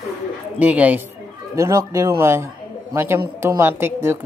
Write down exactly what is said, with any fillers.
Nih guys, duduk di rumah macam tumatik duduk